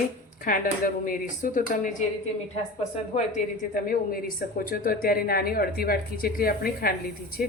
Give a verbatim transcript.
ખાંડ અંદર ઉમેરીશું. તો તમને જે રીતે મીઠાશ પસંદ હોય તે રીતે તમે ઉમેરી શકો છો. તો અત્યારે નાની અડધી વાટકી જેટલી આપણે ખાંડ લીધી છે.